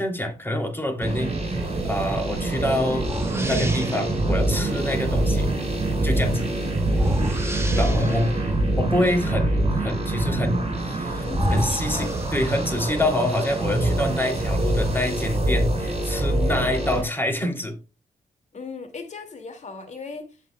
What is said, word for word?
这样讲，可能我做了 branding， 啊、呃，我去到那个地方，我要吃那个东西，就这样子。然后我我不会很很其实很很细心，对，很仔细到好好像我要去到那一条路的那一间店吃那一道菜这样子。嗯，诶，这样子也好啊，因为